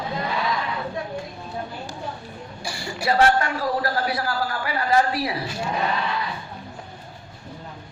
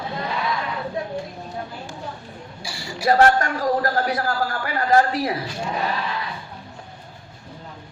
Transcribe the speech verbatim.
Jabatan kalau udah nggak bisa ngapa-ngapain ada artinya.